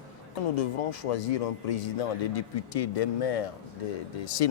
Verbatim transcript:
Nous devrons choisir un président, des députés, des maires, des, des sénateurs.